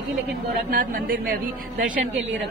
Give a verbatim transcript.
लेकिन गोरखनाथ मंदिर में अभी दर्शन के लिए